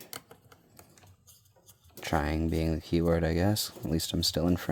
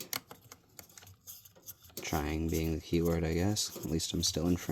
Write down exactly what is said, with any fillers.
Trying being the keyword, I guess. At least I'm still in front.